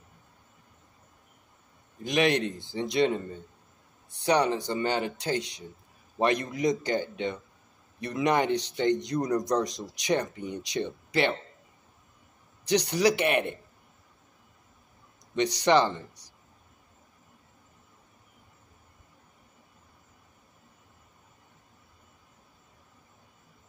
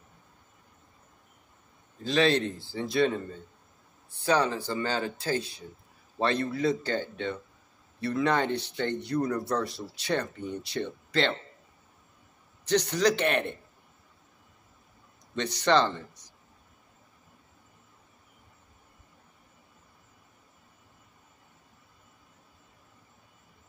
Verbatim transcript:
Ladies and gentlemen, silence of meditation while you look at the United States Universal Championship belt. Just look at it with silence.